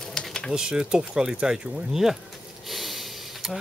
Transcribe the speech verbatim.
Dat is uh, topkwaliteit, jongen. Ja.